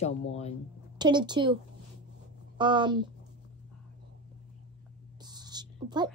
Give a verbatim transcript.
someone. Turn it to, um, what?